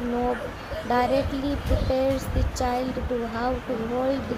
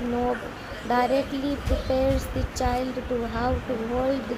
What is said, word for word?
Knob directly prepares the child to how to hold the